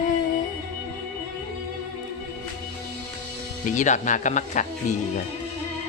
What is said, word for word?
เดี๋ยวอีดอดมาก็มากัดดีเลย